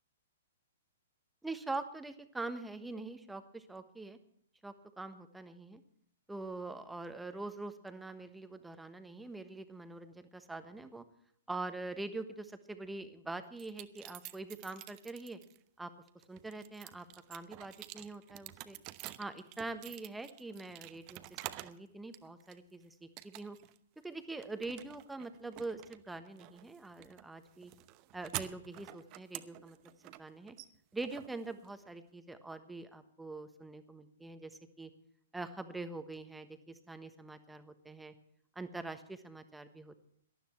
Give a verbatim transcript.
नहीं, शौक तो देखिए काम है ही नहीं, शौक तो शौक ही है, शौक तो काम होता नहीं है। तो और अ, रोज़-रोज़ करना मेरे लिए वो दोहराना नहीं है, मेरे लिए तो मनोरंजन का साधन है वो। और रेडियो की तो सबसे बड़ी बात ही ये है कि आप कोई भी काम करते रहिए, आप उसको सुनते रहते हैं, आपका काम भी बाधित नहीं होता है उससे। हाँ, इतना भी है कि मैं रेडियो से सिर्फ़ संगीत ही नहीं, बहुत सारी चीज़ें सीखती भी हूँ। क्योंकि देखिए रेडियो का मतलब सिर्फ़ गाने नहीं हैं, अ, आज भी अ, कई लोग यही सोचते हैं रेडियो का मतलब सिर्फ़ गाने हैं। रेडियो के अंदर बहुत सारी चीज़ें और भी आपको सुनने को मिलती हैं, जैसे कि अ, खबरें हो गई हैं, देखिए स्थानीय समाचार होते हैं, अंतर्राष्ट्रीय समाचार भी होते हैं।